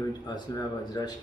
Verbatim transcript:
Aslında merhaba Ajraş